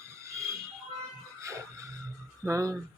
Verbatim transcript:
हाँ